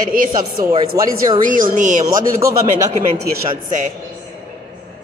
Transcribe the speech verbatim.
Ace of Swords, what is your real name? What did the government documentation say?